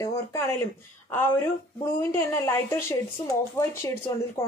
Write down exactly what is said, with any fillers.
Work ആണെങ്കിലും ആ ഒരു ബ്ലൂവിന്റെ തന്നെ ലൈറ്റർ ഷെയ്ഡ്സും ഓഫ് വൈറ്റ് ഷെയ്ഡ്സും ഉണ്ട്.